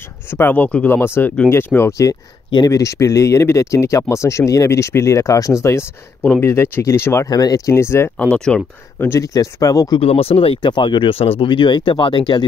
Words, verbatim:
Superwork uygulaması gün geçmiyor ki yeni bir işbirliği, yeni bir etkinlik yapmasın. Şimdi yine bir işbirliğiyle karşınızdayız. Bunun bir de çekilişi var. Hemen etkinliği size anlatıyorum. Öncelikle Superwork uygulamasını da ilk defa görüyorsanız, bu videoya ilk defa denk geldiyseniz